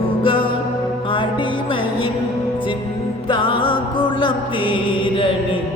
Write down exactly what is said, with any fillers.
അടിമയിൻ ചിന്താകുളം തീരണി